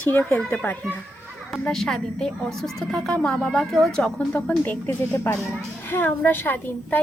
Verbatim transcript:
ছিঁড়ে ফেলতে পারি না। আমরা স্বাধীন, তাই অসুস্থ থাকা মা বাবাকেও যখন তখন দেখতে যেতে পারি না। হ্যাঁ, আমরা স্বাধীন, তাই